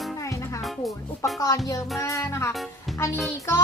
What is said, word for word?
ข้างในนะคะโหอุปกรณ์เยอะมากนะคะอันนี้ก็